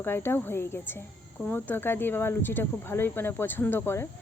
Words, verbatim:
তরকারিটাও হয়ে গেছে। কুমড়োর তরকারি দিয়ে বাবা লুচিটা খুব ভালোই মানে পছন্দ করে।